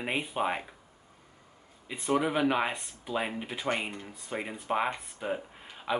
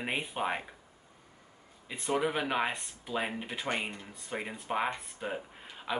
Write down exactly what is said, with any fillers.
Underneath, like, it's sort of a nice blend between sweet and spice, but I